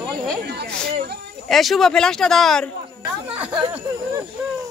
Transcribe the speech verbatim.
এ শুভ ফ্ল্যাশটা ধর।